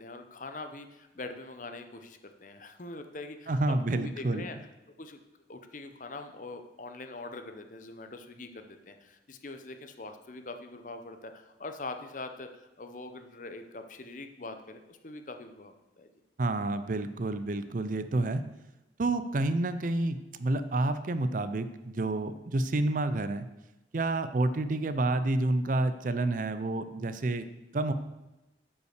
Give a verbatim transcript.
हैं और खाना भी बेड पे मँगाने की कोशिश करते हैं। मुझे लगता है कि हाँ, हाँ, आप मूवी देख रहे बिल्कुल। हैं, तो कुछ उठ के खाना अ, ऑनलाइन ऑर्डर कर देते हैं, ज़ोमैटो, स्विगी कर देते हैं, जिसकी वजह से देखिए स्वास्थ्य पे भी काफ़ी प्रभाव पड़ता है और साथ ही साथ वो अगर एक आप शारीरिक बात करें, उस पे भी काफ़ी प्रभाव पड़ता है। जी। हाँ, बिल्कुल, बिल्कुल, ये तो है। तो कहीं न कहीं मतलब आपके मुताबिक जो जो सिनेमाघर हैं, क्या ओटीटी के बाद ही जो उनका चलन है, वो जैसे कम